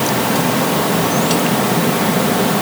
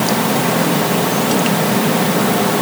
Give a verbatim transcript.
(no speech)